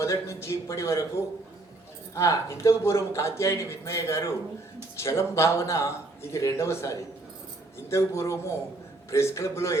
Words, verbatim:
మొదటి నుంచి ఇప్పటి వరకు ఇంతకు పూర్వం కాత్యాయని విన్మయ్య గారు చలం భావన ఇది రెండవసారి. ఇంతకు పూర్వము ప్రెస్ క్లబ్లో